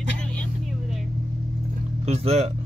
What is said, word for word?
Anthony over there. Who's that?